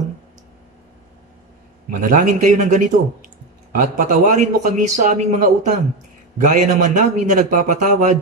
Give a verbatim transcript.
Manalangin kayo ng ganito, at patawarin mo kami sa aming mga utang, gaya naman namin na nagpapatawad